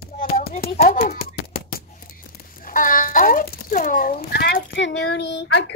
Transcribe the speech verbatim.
Okay. Um, also, afternoony.